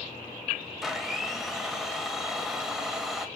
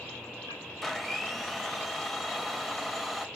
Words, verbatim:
(no speech)